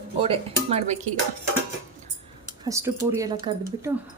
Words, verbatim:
Vada ಮಾಡಬೇಕೀಗ. First puri ಎಲ್ಲ ಕರೆದ್ಬಿಟ್ಟು